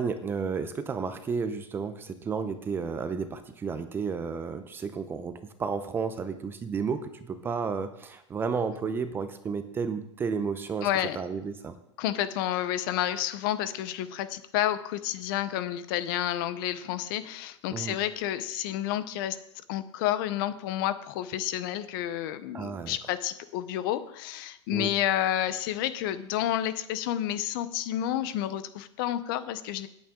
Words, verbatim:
Heu, est-ce que tu as remarqué justement que cette langue était, heu, avait des particularités, heu, tu sais, qu'on qu'on retrouve pas en France, avec aussi des mots que tu peux pas, heu, vraiment employer pour exprimer telle ou telle émotion? Est-ce que ça t'est Ouais, arrivé ça? complètement, ouais, ouais, ça m'arrive souvent parce que je le pratique pas au quotidien comme l'italien, l'anglais et le français. Donc c'est Mmh. vrai que c'est une langue qui reste encore une langue pour moi professionnelle que, mmh, Ah ouais, je d'accord. pratique au bureau. Mais Mmh. heu, c'est vrai que dans l'expression de mes sentiments, je me retrouve pas encore parce que je l'ai